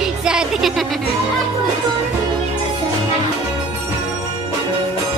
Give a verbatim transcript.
Sabi.